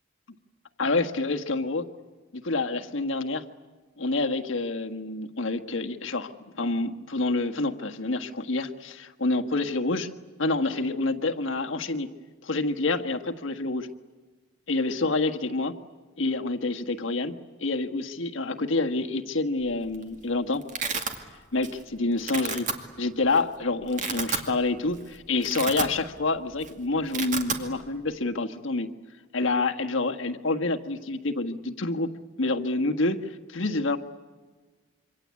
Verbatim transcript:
Ah ouais, parce que, parce qu'en gros, du coup, la, la semaine dernière, on est avec, euh, on est avec, euh, genre, enfin, pendant le, enfin non, pas la semaine dernière, je suis con, hier, on est en projet fil rouge. Ah non, on a fait, des- on a, on a enchaîné projet nucléaire et après projet fil rouge. Et il y avait Soraya qui était avec moi, et on était allé chez avec Oriane, et il y avait aussi, à côté, il y avait Étienne et, euh, et Valentin. Mec, c'était une singerie. J'étais là, genre on, on parlait et tout, et Soraya à chaque fois, c'est vrai que moi je, je remarque même parce qu'elle me parle tout le temps, mais elle a, elle genre, elle enlevait la productivité quoi de, de tout le groupe, mais genre de nous deux, plus de vingt.